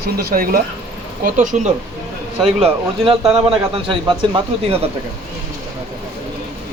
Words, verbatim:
সুন্দর শাড়িগুলো কত সুন্দর শাড়িগুলো অরিজিনাল তানা বানা কাতান শাড়ি পাচ্ছেন মাত্র তিন হাজার টাকা।